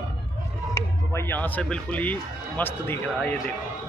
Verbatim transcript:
तो भाई यहाँ से बिल्कुल ही मस्त दिख रहा है, ये देखो।